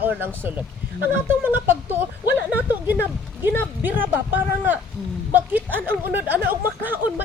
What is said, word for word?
or ang sulod. Mm-hmm. Ang atong mga pagtuo, wala nato ginab ginabira ba para nga mm. makit-an ang unod ana og makaon.